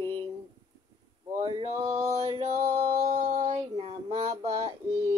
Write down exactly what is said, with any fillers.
Bololoy na mabait.